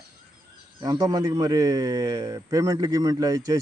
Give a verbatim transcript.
ఎంతోమందికి మరి పేమెంట్లు గిమెంట్లు చేసి